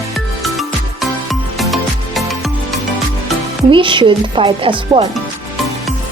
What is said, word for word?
We should fight as one.